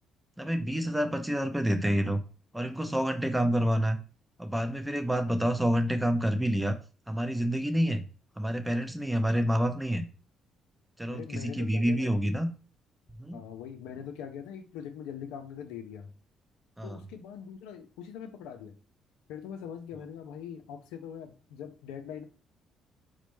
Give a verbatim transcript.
ना भाई, बीस हजार पच्चीस हजार रुपये देते हैं ये लोग, और इनको सौ घंटे काम करवाना है। और बाद में फिर एक बात बताओ, सौ घंटे काम कर भी लिया, हमारी जिंदगी नहीं है, हमारे पेरेंट्स नहीं है, हमारे माँ बाप नहीं है। चलो अरे किसी मैंने की तो क्या बीवी किया भी ना। होगी ना। हम्म। हाँ वही, मैंने तो क्या किया ना, एक प्रोजेक्ट में जल्दी काम करके दे दिया, तो हाँ। उसके बाद दूसरा उसी समय पकड़ा दिया। फिर तो मैं समझ गया, मैंने कहा भाई अब से तो मैं जब डेडलाइन